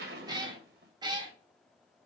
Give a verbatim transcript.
(no speech)